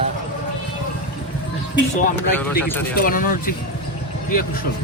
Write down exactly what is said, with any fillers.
So আমরা একটু দেখি ফুচকা বানানোর যে ক্রিয়া কুশল।